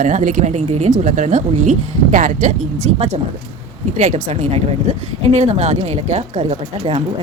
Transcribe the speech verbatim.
അതിലേക്ക് വേണ്ട ഇൻഗ്രീഡിയൻസ് ഉരുളക്കിഴങ്ങ്, ഉള്ളി, ക്യാരറ്റ്, ഇഞ്ചി, പച്ചമുളക്. ഇത്രയും ഐറ്റംസാണ് മെയിനായിട്ട് വേണ്ടത്. എണ്ണയിൽ നമ്മൾ ആദ്യം ഏലക്ക, കറുകപ്പട്ട, ഗ്രാമ്പൂ